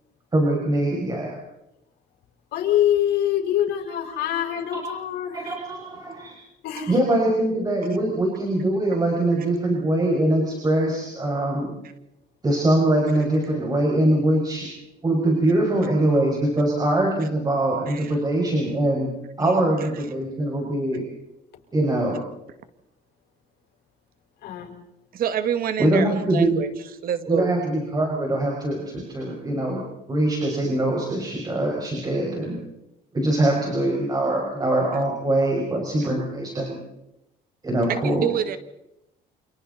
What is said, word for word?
Originate, yeah. Wait, do you know how high her notes Yeah, but I think that we, we can do it like in a different way and express um, the song like in a different way, in which would be beautiful anyways, because art is about interpretation, and our interpretation will be, you know, are? Um, So everyone we in don't their have own to be language. Let's we don't go. have to be her. We don't have to, to, to you know reach the same notes that she does, she did, and we just have to do it in our in our own way, but synchronized and you know I can do cool. it